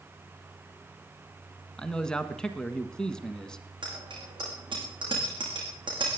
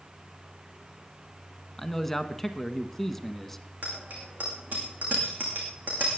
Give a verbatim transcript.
I know how particular Hugh Cleaseman is.